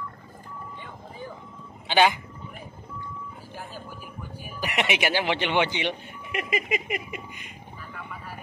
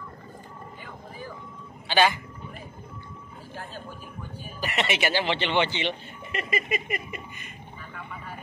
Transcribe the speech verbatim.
Ada? Ikannya bocil-bocil. Ikannya bocil-bocil.